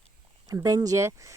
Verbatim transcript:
będzie